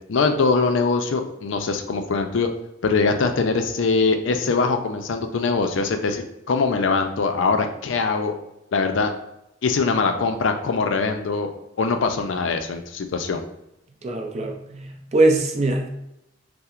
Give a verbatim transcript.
No en todos los negocios, no sé si cómo fue en el tuyo, pero llegaste a tener ese, ese bajo comenzando tu negocio, ese te dice, ¿cómo me levanto? ¿Ahora qué hago? La verdad, hice una mala compra, ¿cómo revendo? ¿O no pasó nada de eso en tu situación? Claro, claro. Pues mira.